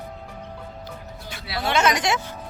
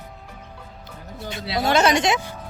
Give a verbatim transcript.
ഒന്നുകൂടെ കാണിച്ചേ.